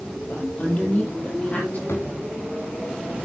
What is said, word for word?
But underneath the cat